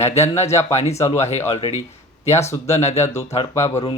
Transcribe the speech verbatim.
नद्यांना ज्या पाणी चालू आहे ऑलरेडी त्यासुद्धा नद्या दुथाडपा भरून